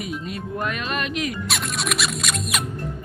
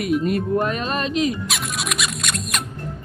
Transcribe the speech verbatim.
Ini buaya lagi.